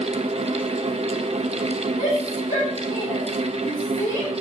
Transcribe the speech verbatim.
(no speech)